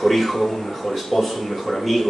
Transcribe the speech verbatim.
mejor hijo, un mejor esposo, un mejor amigo.